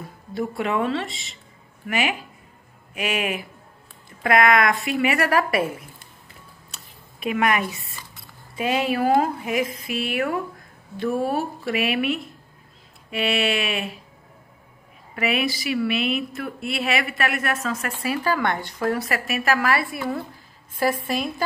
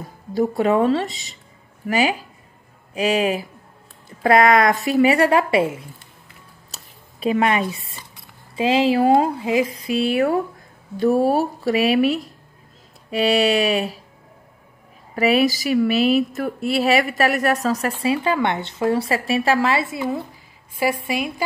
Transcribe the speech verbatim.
do Cronos, né? É para firmeza da pele. O que mais? Tem um refil do creme é, preenchimento e revitalização sessenta a mais. Foi um setenta a mais e um sessenta